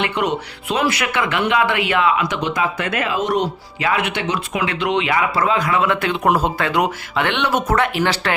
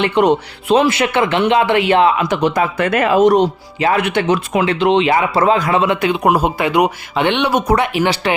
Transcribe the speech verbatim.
ಮಾಲೀಕರು ಸೋಮಶೇಖರ್ ಗಂಗಾಧರಯ್ಯ ಅಂತ ಗೊತ್ತಾಗ್ತಾ ಇದೆ. ಅವರು ಯಾರ ಜೊತೆ ಗುರುತಿಸ್ಕೊಂಡಿದ್ರು, ಯಾರ ಪರವಾಗಿ ಹಣವನ್ನು ತೆಗೆದುಕೊಂಡು ಹೋಗ್ತಾ ಇದ್ರು, ಅದೆಲ್ಲವೂ ಕೂಡ ಇನ್ನಷ್ಟೇ